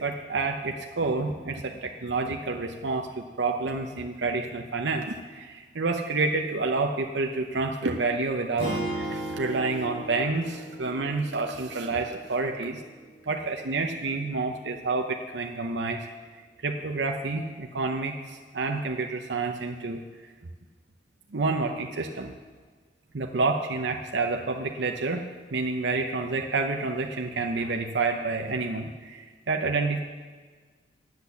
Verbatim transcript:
but at its core, it's a technological response to problems in traditional finance. It was created to allow people to transfer value without relying on banks, governments, or centralized authorities. What fascinates me most is how Bitcoin combines cryptography, economics, and computer science into one working system. The blockchain acts as a public ledger, meaning very transac- every transaction can be verified by anyone. That identity